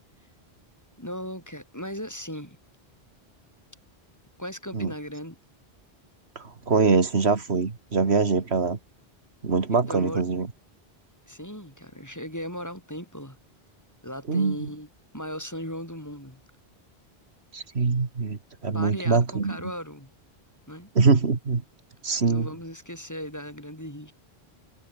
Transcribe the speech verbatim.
Não, cara, mas assim, conhece Hum, Campina Grande? conheço, já fui, já viajei pra lá. Muito Eu bacana, moro. inclusive. Sim, cara, eu cheguei a morar um tempo lá. Lá Hum, tem o maior São João do mundo. sim, é muito Pareado com bacana. Caruaru, né? Não Sim, vamos esquecer aí da Grande Rio.